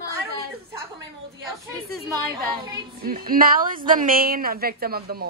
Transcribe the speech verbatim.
I don't need this attack on my moldy ass. Okay, this is my bed. Okay, Mel is the main victim of the mold.